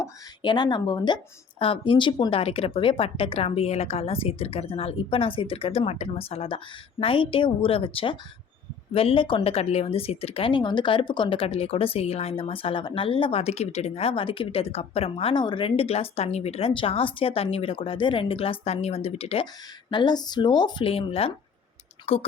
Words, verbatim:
ஏன்னா நம்ம வந்து இஞ்சி பூண்டு அரைக்கிறப்பவே பட்டை கிராம்பு ஏலக்காயெலாம் சேர்த்துருக்கிறதுனால. இப்போ நான் சேர்த்துருக்கிறது மட்டன் மசாலா தான். நைட்டே ஊற வச்ச வெள்ளை கொண்டக்கடலையை வந்து சேர்த்துருக்கேன். நீங்கள் வந்து கருப்பு கொண்டக்கடலையை கூட செய்யலாம். இந்த மசாலாவை நல்லா வதக்கி விட்டுடுங்க. வதக்கி விட்டதுக்கப்புறமா நான் ஒரு ரெண்டு கிளாஸ் தண்ணி விடுறேன். ஜாஸ்தியாக தண்ணி விடக்கூடாது. ரெண்டு கிளாஸ் தண்ணி வந்து விட்டுட்டு நல்லா ஸ்லோ ஃப்ளேமில் குக்கர்